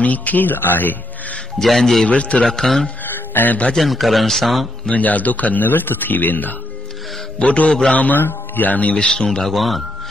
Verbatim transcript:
केर आहे जंहिंजे विर्त रखण ऐं भजन करण सां मुंहिंजा दुख निवृत्त थी वेंदा। बुढ़ो ब्राह्मण यानी विष्णु भगवान